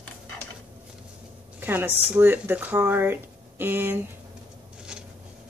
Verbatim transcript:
kind of slip the card in